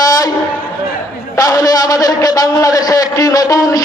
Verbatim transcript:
তাহলে আমাদেরকে বাংলাদেশে একটি নতুন